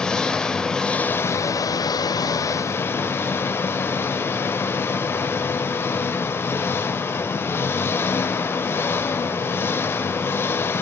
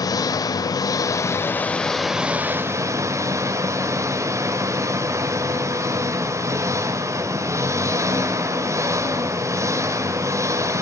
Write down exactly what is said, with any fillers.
(no speech)